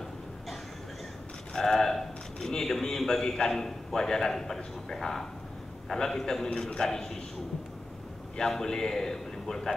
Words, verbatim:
Uh, ini demi bagikan kewajaran kepada semua pihak. Kalau kita menimbulkan isu-isu yang boleh menimbulkan